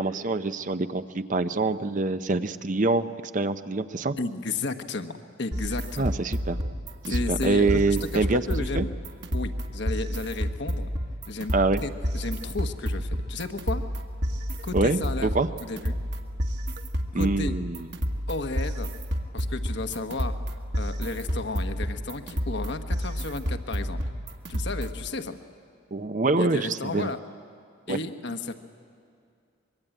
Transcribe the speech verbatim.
gestion des conflits, par exemple, service client, expérience client, c'est ça? Exactement, exactement. Ah, c'est super. C'est super. Et t'aimes bien ce que tu fais? Oui, j'allais, j'allais répondre. J'aime, ah, oui. j'aime trop ce que je fais. Tu sais pourquoi? Côté ouais, salaire, pourquoi? Au début. Côté hmm. horaire, parce que tu dois savoir, euh, les restaurants, il y a des restaurants qui ouvrent vingt-quatre heures sur vingt-quatre, par exemple. Tu le savais, tu sais ça? Ouais, ouais, ouais, je sais bien. Voilà. Ouais. Et un certain